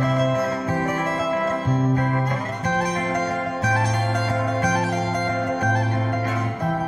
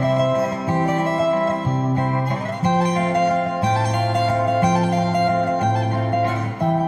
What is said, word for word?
(no speech)